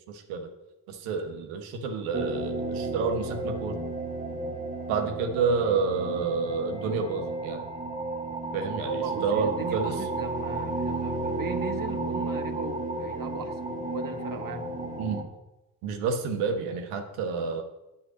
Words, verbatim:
مش مشكلة. بس ال الشوط ال الشوط الأول مسكنا جون، بعد كده الدنيا باظت يعني، فاهم؟ يعني الشوط بص، هي الأول الدنيا خلص. باظت لما لما مبابي نزل وهم رجعوا يلعبوا احسن، هو ده اللي فرق معاهم. إمم. مش بس مبابي، يعني حتى